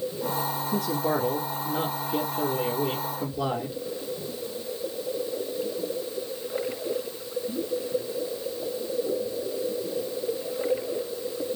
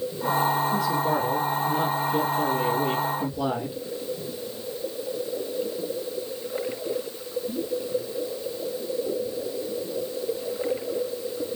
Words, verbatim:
Princess Bartle, not yet totally awake, complied.